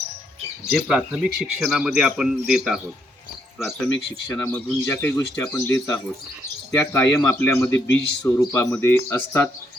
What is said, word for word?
जे प्राथमिक शिक्षणामध्ये आपण देत आहोत, प्राथमिक शिक्षणामधून ज्या काही गोष्टी आपण देत आहोत त्या कायम आपल्यामध्ये बीज स्वरूपामध्ये असतात